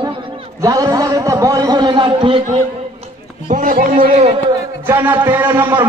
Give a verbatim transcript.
जागृत जागृत बॉल को लेना ठीक सोने को जन तेरह नंबर